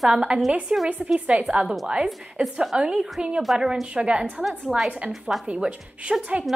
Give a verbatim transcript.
Some, unless your recipe states otherwise, is to only cream your butter and sugar until it's light and fluffy, which should take no